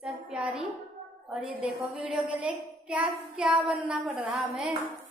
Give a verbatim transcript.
चल प्यारी। और ये देखो वीडियो के लिए क्या क्या बनना पड़ रहा हमें।